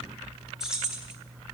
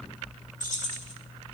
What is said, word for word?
(no speech)